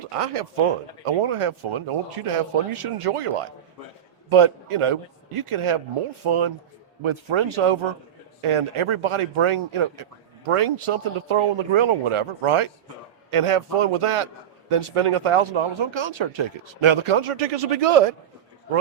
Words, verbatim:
I have fun. I want to have fun. I want you to have fun. You should enjoy your life. But, you know, you can have more fun with friends over and everybody bring, you know, bring something to throw on the grill or whatever, right? And have fun with that than spending one thousand dollars on concert tickets. Now, the concert tickets will be good.